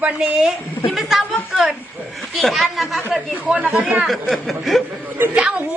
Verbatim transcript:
วันนี้ที่ไม่ทราบว่าเกิดกี่อันนะคะเกิดกี่คนนะคะเนี่ยจะเอาหู